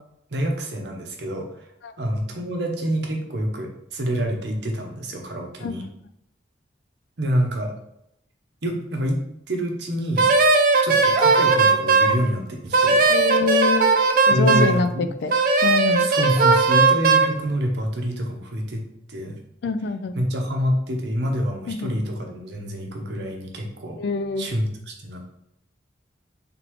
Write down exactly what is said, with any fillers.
大学生なんですけど、あの、友達に結構よく連れられて行ってたんですよ、カラオケに。で、なんか、よ、なんか行ってるうちに、ちょっと高い声とかが出るようになってきて、それで、上手になっていくて。うん。そうそうそう、歌える曲のレパートリーとかも増えてって、うんうんうん。めっちゃハマってて、今ではもう一うんうん。人とかでも全然行くぐらいに結構へえ。趣味としてな